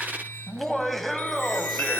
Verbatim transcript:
Why, hello there.